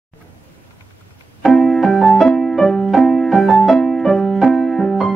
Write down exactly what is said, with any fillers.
(no speech)